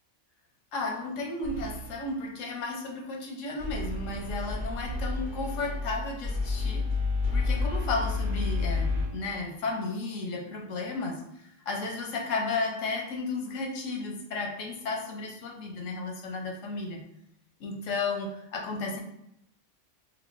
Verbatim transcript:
Ah, não tem muita ação, porque é mais sobre o cotidiano mesmo, mas ela não é tão confortável de assistir, porque como fala sobre, eh, né, família, problemas, às vezes você acaba até tendo uns gatilhos para pensar sobre a sua vida, né, relacionada à família. Então, acontece